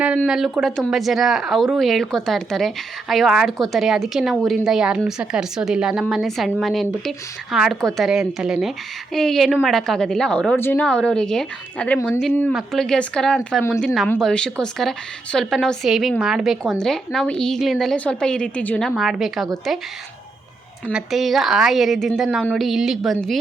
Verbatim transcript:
ನನ್ನಲ್ಲೂ ಕೂಡ ತುಂಬ ಜನ ಅವರು ಹೇಳ್ಕೊತಾ ಇರ್ತಾರೆ, ಅಯ್ಯೋ ಆಡ್ಕೋತಾರೆ, ಅದಕ್ಕೆ ನಾವು ಊರಿಂದ ಯಾರನ್ನೂ ಸಹ ಕರೆಸೋದಿಲ್ಲ, ನಮ್ಮ ಮನೆ ಸಣ್ಣ ಮನೆ ಅಂದ್ಬಿಟ್ಟು ಆಡ್ಕೋತಾರೆ ಅಂತಲೇ. ಏನೂ ಮಾಡೋಕ್ಕಾಗೋದಿಲ್ಲ, ಅವ್ರವ್ರ ಜೀವನ ಅವ್ರವರಿಗೆ. ಆದರೆ ಮುಂದಿನ ಮಕ್ಳಿಗೋಸ್ಕರ ಅಥವಾ ಮುಂದಿನ ನಮ್ಮ ಭವಿಷ್ಯಕ್ಕೋಸ್ಕರ ಸ್ವಲ್ಪ ನಾವು ಸೇವಿಂಗ್ ಮಾಡಬೇಕು ಅಂದರೆ ನಾವು ಈಗಲಿಂದಲೇ ಸ್ವಲ್ಪ ಈ ರೀತಿ ಜೀವನ ಮಾಡಬೇಕಾಗುತ್ತೆ. ಮತ್ತು ಈಗ ಆ ಏರಿಯಾದಿಂದ ನಾವು ನೋಡಿ ಇಲ್ಲಿಗೆ ಬಂದ್ವಿ.